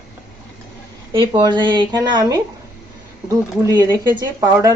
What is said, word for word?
এই পর্যায়ে এখানে আমি দুধ গুলিয়ে রেখেছি পাউডার